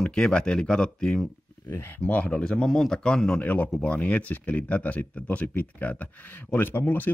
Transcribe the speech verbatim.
kevät, eli katsottiin mahdollisimman monta Cannon elokuvaa, niin etsiskelin tätä sitten tosi pitkään, että olisipa mulla